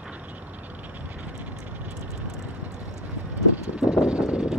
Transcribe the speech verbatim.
(no speech)